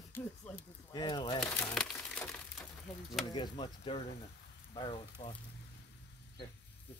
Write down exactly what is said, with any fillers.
Looks like this last yeah, last time. You want to get as much dirt in the barrel as possible. Here, just